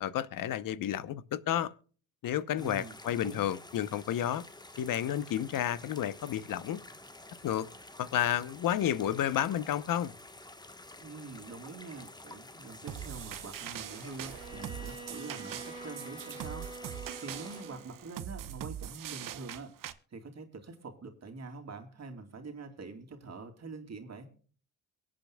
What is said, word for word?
ờ, có thể là dây bị lỏng hoặc đứt đó. Nếu cánh quạt quay bình thường nhưng không có gió, thì bạn nên kiểm tra cánh quạt có bị lỏng, thắt ngược hoặc là quá nhiều bụi bê bám bên trong không. Ừm, đồng ý nha. Vậy lần tiếp theo mà quạt của mình bị hư á, thì mình sẽ thử làm những cách trên thử xem sao. Thì nếu cái quạt bật lên á, mà quay chậm hơn bình thường á, thì có thể tự khắc phục được tại nhà không bạn? Hay mình phải đem ra tiệm cho thợ thay linh kiện vậy?